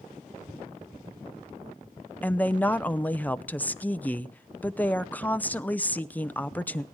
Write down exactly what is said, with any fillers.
And they not only help Tuskegee, but they are constantly seeking opportunities